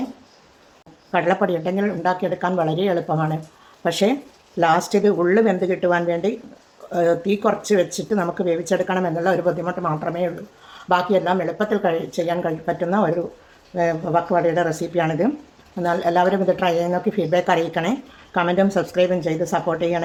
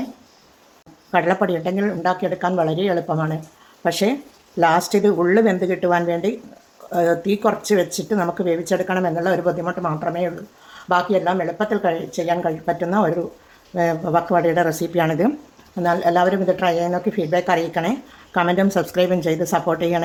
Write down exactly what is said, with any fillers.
കടലപ്പൊടി ഉണ്ടെങ്കിൽ ഉണ്ടാക്കിയെടുക്കാൻ വളരെ എളുപ്പമാണ്. പക്ഷേ ലാസ്റ്റ് ഇത് ഉള്ളു വെന്ത് കിട്ടുവാൻ വേണ്ടി തീ കുറച്ച് വെച്ചിട്ട് നമുക്ക് വേവിച്ചെടുക്കണം എന്നുള്ള ഒരു ബുദ്ധിമുട്ട് മാത്രമേ ഉള്ളൂ. ബാക്കിയെല്ലാം എളുപ്പത്തിൽ കഴി ചെയ്യാൻ കഴി പറ്റുന്ന ഒരു പക്വടയുടെ റെസിപ്പിയാണിത്. എന്നാൽ എല്ലാവരും ഇത് ട്രൈ ചെയ്ത് നോക്കി ഫീഡ്ബാക്ക് അറിയിക്കണേ. കമൻറ്റും സബ്സ്ക്രൈബും ചെയ്ത് സപ്പോർട്ട് ചെയ്യണേ.